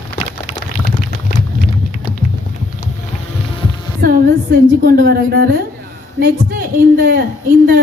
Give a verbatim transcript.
Service செஞ்சு கொண்டு வருகிறாரு. Next இந்த இந்த